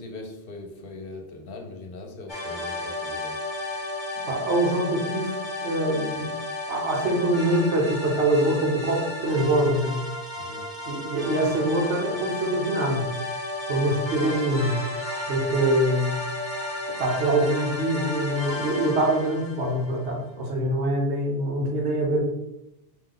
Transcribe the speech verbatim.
Tiveste foi, foi a treinar no ginásio? Ou foi... Há uns objetivos, uh, há sempre um momento para tipo aquela gota de copo que transborda. E, e essa gota é como se eu imaginava. Por umas pequenas minhas. Porque, pá, por algum motivo, eu estava da mesma forma, por acaso. Ou seja, não, é nem, não tinha nem a ver